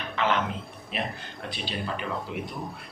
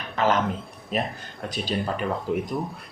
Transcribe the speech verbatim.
alami ya, kejadian pada waktu itu